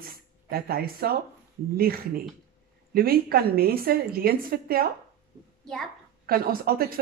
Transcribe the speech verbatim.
dat hy sal lieg nie. Louis, kan mense leuns vertel? Ja. Kan ons altyd